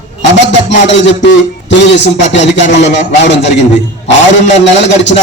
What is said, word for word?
అబద్ధ మాటలు చెప్పి తెలుగుదేశం పార్టీ అధికారంలో రావడం జరిగింది. ఆరున్నర నెలలు గడిచిన